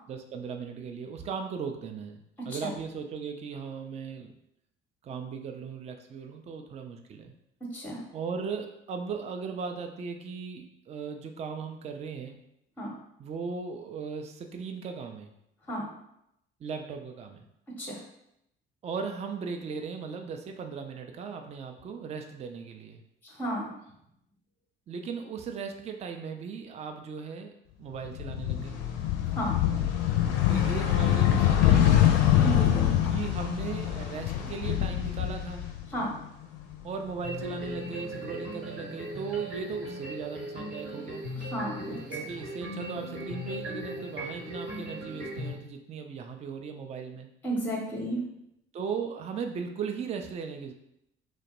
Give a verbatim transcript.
दस पंद्रह मिनट के लिए उस काम को रोक देना है। अगर अच्छा। आप ये सोचोगे कि हाँ, मैं काम भी कर लूँ, रिलैक्स भी कर लूँ, तो थोड़ा मुश्किल है। अच्छा। और अब अगर बात आती है कि अ, जो काम हम कर रहे हैं, हाँ। वो अ, स्क्रीन का काम है, हाँ। लैपटॉप का काम है। अच्छा। और हम ब्रेक ले रहे हैं मतलब दस से पंद्रह मिनट का अपने आप को रेस्ट देने के लिए। हाँ। लेकिन उस रेस्ट के टाइम में भी आप जो है मोबाइल चलाने लग गए। हाँ। तो ये हमारे लिए बहुत गलत है कि हमने रेस्ट के लिए टाइम निकाला था हाँ। और मोबाइल चलाने लग गए, स्क्रॉलिंग करने लग गए, तो ये तो उससे भी ज़्यादा नुकसानदायक हो गया। हाँ। क्योंकि इससे अच्छा तो आप स्क्रीन पे ही लगे रहते, वहाँ इतना आपकी एनर्जी वेस्ट नहीं होती जितनी अब यहाँ पे हो रही है मोबाइल में। एग्जैक्टली। तो हमें बिल्कुल ही रेस्ट लेने की